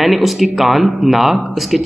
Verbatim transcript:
यानी उसके कान, नाक, उसके